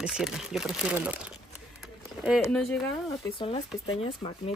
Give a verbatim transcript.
me sirve. Yo prefiero el otro. Eh, nos llegaron lo que son las pestañas magnet